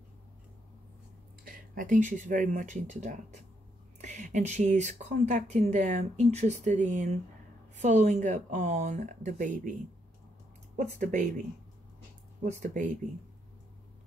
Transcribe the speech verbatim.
I think she's very much into that. And she's contacting them, interested in following up on the baby. What's the baby? What's the baby?